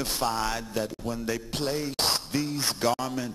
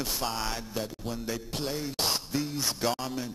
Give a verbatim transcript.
signified that when they placed these garments